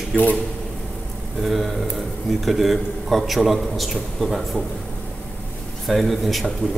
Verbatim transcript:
Jól ö, működő kapcsolat az csak tovább fog fejlődni, és hát úgy